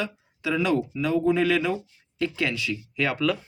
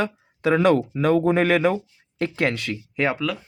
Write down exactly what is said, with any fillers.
तर नऊ, नऊ गुणिले नऊ एक्क्याऐंशी हे आपलं